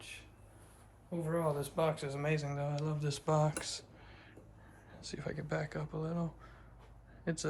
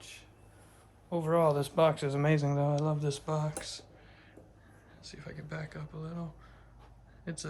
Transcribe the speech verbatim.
Overall, this box is amazing though. I love this box. Let's see if I can back up a little. It's a